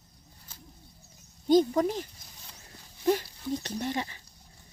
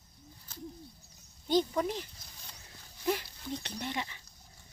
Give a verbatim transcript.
นี่บนนี่นี่นี่กินได้ละ